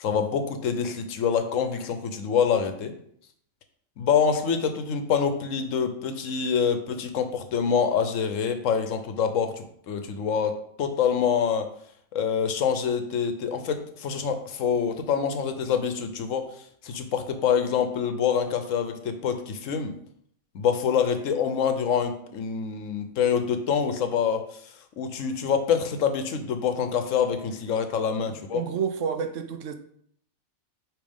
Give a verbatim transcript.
Ça va beaucoup t'aider si tu as la conviction que tu dois l'arrêter. Bah ensuite, tu as toute une panoplie de petits, euh, petits comportements à gérer. Par exemple, tout d'abord, tu, peux- tu dois totalement euh, euh, changer tes, tes- En fait, faut, cha- faut totalement changer tes habitudes, tu vois. Si tu partais par exemple boire un café avec tes potes qui fument, bah faut l'arrêter au moins durant une, une période de temps où ça va, où tu, tu vas perdre cette habitude de boire ton café avec une cigarette à la main, tu En vois. gros, faut arrêter toutes les